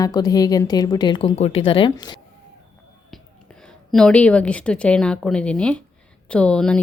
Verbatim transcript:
ಹಾಕೋದು ಹೇಗೆ ಅಂತ ಹೇಳ್ಬಿಟ್ಟು ಹೇಳ್ಕೊಂಡು ಕೊಟ್ಟಿದ್ದಾರೆ ನೋಡಿ. ಇವಾಗ ಇಷ್ಟು ಚೈನ್ ಹಾಕ್ಕೊಂಡಿದ್ದೀನಿ. ಸೊ ನನಗೆ